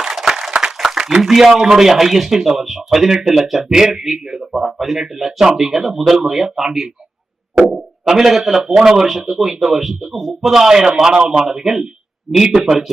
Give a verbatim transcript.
இந்தியாவுடைய ஹையஸ்ட் இந்த வருஷம் பதினெட்டு லட்சம் பேர் நீட் எழுத போறாங்க. பதினெட்டு லட்சம் அப்படிங்கறத முதல் முறையா தாண்டி இருக்கும். தமிழகத்துல போன வருஷத்துக்கும் இந்த வருஷத்துக்கும் முப்பதாயிரம் மாணவ மாணவிகள் நீட்டு பரீட்சை